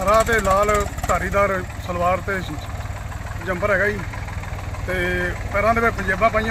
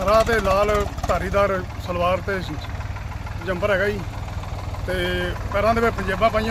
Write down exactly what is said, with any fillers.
ਰਾਹ ਤੇ ਲਾਲ ਧਾਰੀਦਾਰ ਸਲਵਾਰ ਤੇ ਜੰਪਰ ਹੈਗਾ ਜੀ ਤੇ ਪੈਰਾਂ ਦੇ ਵਿੱਚ ਪੰਜੇਬਾਂ ਪਾਈਆਂ।